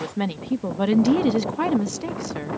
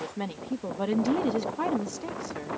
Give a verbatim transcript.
with many people, but indeed it is quite a mistake, sir.